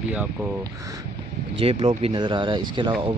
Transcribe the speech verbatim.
भी आपको जे ब्लॉक भी नज़र आ रहा है। इसके अलावा